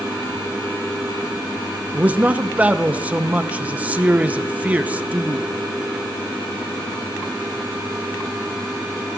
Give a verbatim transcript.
It was not a battle so much as a series of fierce duels.